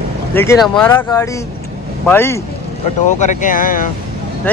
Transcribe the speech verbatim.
लेकिन हमारा गाड़ी भाई तो टो करके आए हैं।